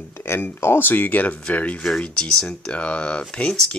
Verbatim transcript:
And also you get a very, very decent uh, paint scheme.